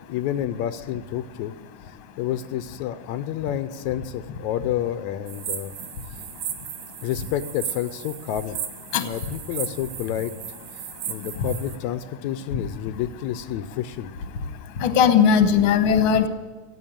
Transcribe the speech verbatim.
Even in bustling Tokyo, there was this uh, underlying sense of order and uh, respect that felt so calming. Uh, people are so polite, and the public transportation is ridiculously efficient. I can imagine. Have you heard?